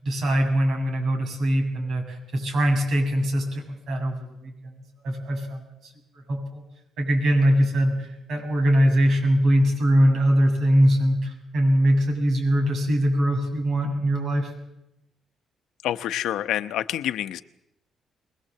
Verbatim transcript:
decide when I'm going to go to sleep and to, to try and stay consistent with that over the weekend. So I've, I've found that super helpful. Like, again, like you said, that organization bleeds through into other things and, and makes it easier to see the growth you want in your life. Oh, for sure. And I can give you an example.